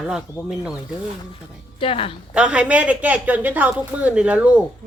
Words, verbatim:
อร่อยก็บ่แม่นหน่อยเด้อสบายจ้าก็ให้แม่ได้แก้จนจนเท่าทุกมื้อนี่ละลูก